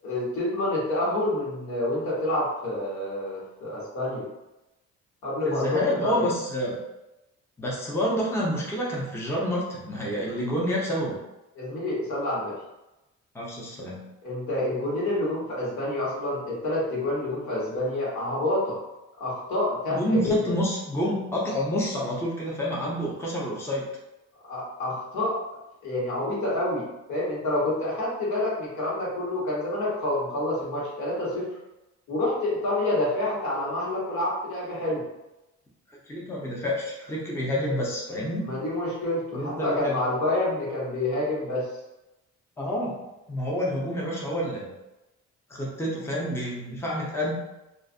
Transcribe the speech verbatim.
تضمن التأهل من وانت بتلعب في في اسبانيا قبل في ما تروح الذهاب اه ايطاليا. بس بس برضه احنا المشكله كان في جيرار مارتن، ما هي اللي جون جاي بسببه. يا زميلي صلي على النبي. نفس السلام. انت الجونين اللي جم في اسبانيا اصلا، الثلاث اجوان اللي جم في اسبانيا عباطه، اخطاء تافهه جون خط جدا. نص، جون قطع النص على طول كده فاهم، عنده كسر الاوفسايد. أ- اخطاء يعني عبيطه قوي، فاهم؟ انت لو كنت اخدت بالك من الكلام ده كله كان زمانك خ- مخلص الماتش ثلاثة صفر، ورحت ايطاليا دافعت على مهلك ولعبت لعب حلو. فليك ما بيدافعش، فليك بيهاجم بس فاهمني. ما دي مشكلته، وانت حتى كان مع البايرن كان بيهاجم بس. اه ما هو الهجوم يا باشا هو اللي خطته فاهم، بي- دفاع متقدم.